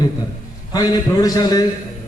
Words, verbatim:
ಹಾಗೆಯೇ ಪ್ರೌಢಶಾಲೆ